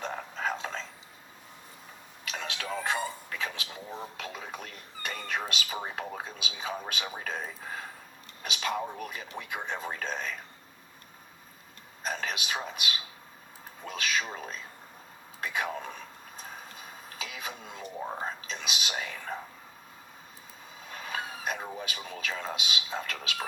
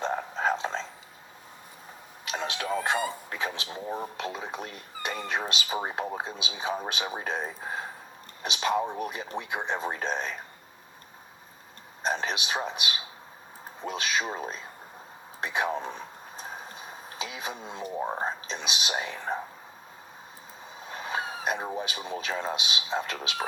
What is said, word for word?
that happening. And as Donald Trump becomes more politically dangerous for Republicans in Congress every day, his power will get weaker every day. And his threats will surely become even more insane. Andrew Weissmann will join us after this break.